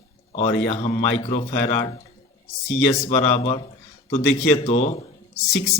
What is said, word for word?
और यहाँ microfarad, C S बराबर, तो देखिए तो सिक्स